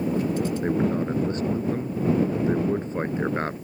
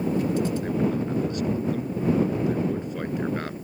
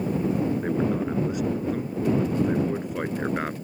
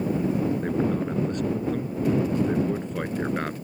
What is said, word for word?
They would not enlist with them, but they would fight their battles.